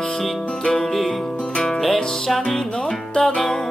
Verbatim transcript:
一人列車に乗ったの